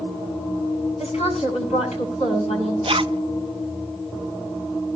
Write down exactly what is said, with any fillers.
This concert was brought to a close by the